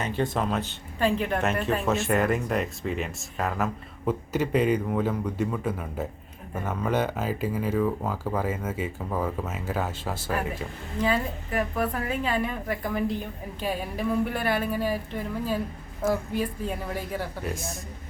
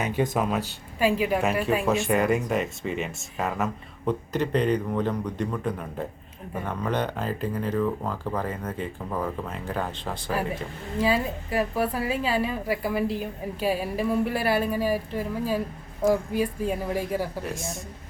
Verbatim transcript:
Thank you so much. Thank you doctor. Thank you for sharing the experience. കാരണം ഒത്തിരി പേര് ഇതുമൂലം ബുദ്ധിമുട്ടുന്നുണ്ട്. അപ്പം നമ്മൾ ആയിട്ട് ഇങ്ങനെ ഒരു വാക്ക് പറയുന്നത് കേൾക്കുമ്പോൾ അവർക്ക് ഭയങ്കര ആശ്വാസമായിരിക്കും. ഞാൻ പേഴ്സണലി ഞാൻ റെക്കമെൻഡ് ചെയ്യും. എനിക്ക് എൻ്റെ മുമ്പിൽ ഒരാളിങ്ങനെ ആയിട്ട് വരുമ്പോൾ ഞാൻ ഒബ്വിയസ്ലി ഞാൻ ഇവിടേക്ക് റെഫർ ചെയ്യാറുണ്ട്.